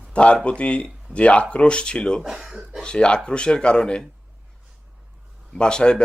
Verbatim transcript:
তার প্রতি যে আক্রোশ ছিল সেই আক্রোশের কারণে ভাষায়